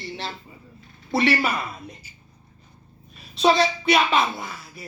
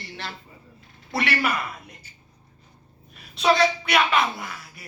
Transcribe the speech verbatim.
thina ulimale. So ke kuyabanga ke